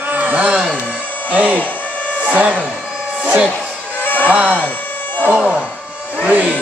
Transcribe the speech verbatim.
nine, eight, seven, six, five, four, three,